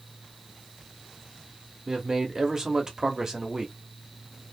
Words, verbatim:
We have made ever so much progress in a week.